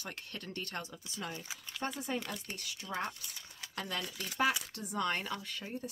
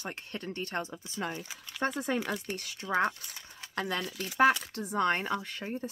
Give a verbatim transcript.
like hidden details of the snow. So that's the same as the straps. And then the back design, I'll show you the